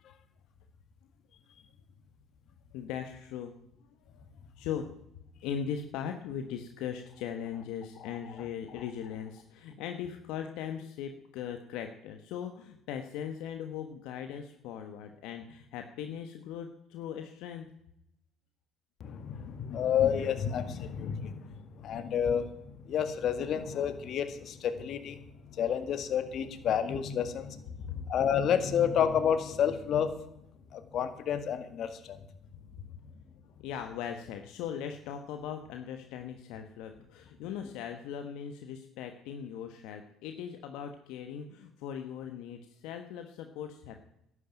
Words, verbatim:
That's true. So, in this part, we discussed challenges and re- resilience, and difficult times shape uh, character. So, patience and hope guide us forward, and happiness grows through strength. Uh, yes, absolutely. And uh, yes, resilience uh, creates stability. Challenges uh, teach values, lessons. Uh, let's uh, talk about self love, uh, confidence, and inner strength. Yeah, well said. So let's talk about understanding self love. You know, self love means respecting yourself, it is about caring for your needs. Self love supports happiness.